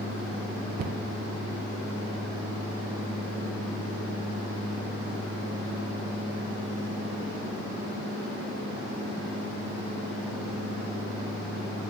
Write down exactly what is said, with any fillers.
(no speech)